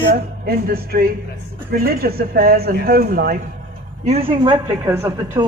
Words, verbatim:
industry, religious affairs and home life, using replicas of the tools